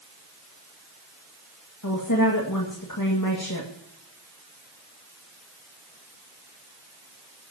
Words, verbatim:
I will set out at once to claim my ship.